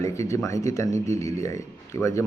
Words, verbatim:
लेखी जी माहिती त्यांनी दिलेली आहे किंवा जे